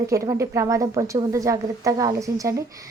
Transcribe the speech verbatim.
ఎటువంటి ప్రమాదం పొంచి ఉందో జాగ్రత్తగా ఆలోచించండి.